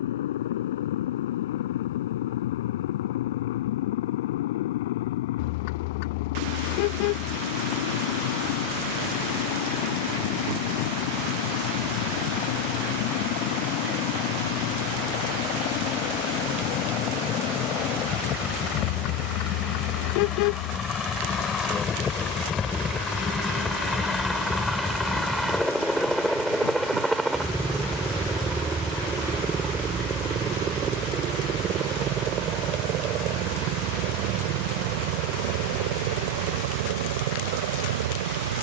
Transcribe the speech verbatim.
(no speech)